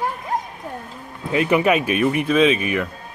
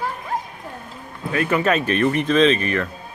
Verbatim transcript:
Nee, je kan kijken, je hoeft niet te werken hier.